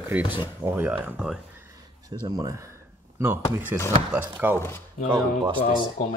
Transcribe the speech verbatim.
Gripsin ohjaajan toi. Se semmonen, no miksi se sanottaisi kauhu, no, kauhupastis.